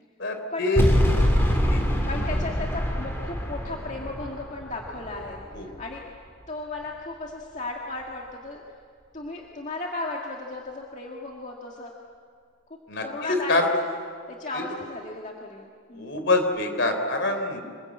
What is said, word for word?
तर ते कारण त्याच्यात त्याचा खूप मोठा प्रेमभंग पण दाखवला आहे हो. आणि तो मला खूप असं सॅड पार्ट वाटतो. तर तुम्ही तुम्हाला काय वाटलं होतं जेव्हा त्याचा प्रेमभंग होतो असं खूप नक्कीच. कारण करुणादायक त्याची ते तर अवस्था झालेली दाखवली. हं. खूपच बेकार. कारण